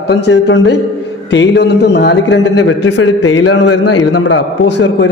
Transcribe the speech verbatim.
Attend ചെയ്തിട്ടുണ്ട്. Tail വന്നിട്ട് നാലിക്ക് രണ്ടിൻ്റെ വെട്രിഫൈഡ് ടെയിലാണ് വരുന്നത്. ഇത് നമ്മുടെ അപ്പോസിയർക്ക്